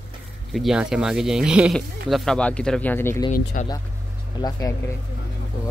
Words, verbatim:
क्योंकि यहाँ से हम आगे जाएंगे मुजफ्फराबाद की तरफ, यहाँ से निकलेंगे इंशाल्लाह, अल्लाह खैर करे।